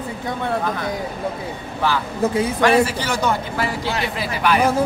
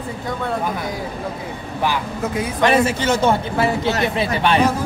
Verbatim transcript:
En cámara lo que, lo que, va. Lo que hizo. Párense aquí los dos, aquí, párense aquí, aquí enfrente, vaya.